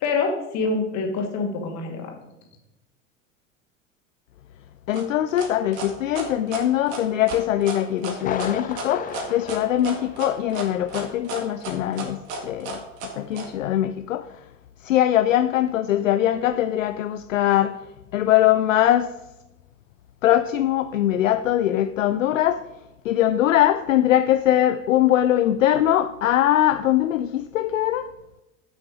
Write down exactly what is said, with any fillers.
pero sí un- el costo es un poco más elevado. Entonces, a ver, si estoy entendiendo, tendría que salir aquí de Ciudad de México, de Ciudad de México y en el aeropuerto internacional, este, aquí en Ciudad de México, si hay Avianca, entonces de Avianca tendría que buscar el vuelo más próximo, inmediato, directo a Honduras, y de Honduras tendría que ser un vuelo interno a, ¿dónde me dijiste que era?